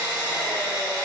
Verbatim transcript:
(no speech)